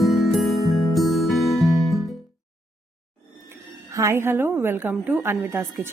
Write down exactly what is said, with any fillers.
Hi hello welcome to Anvita's kitchen.